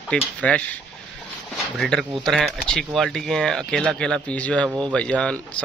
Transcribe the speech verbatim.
Fresh breeder कबूतर हैं, अच्छी क्वालिटी के हैं। अकेला अकेला पीस जो है वो भाईजान